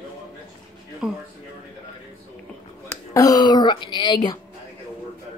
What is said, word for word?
Oh, rotten egg.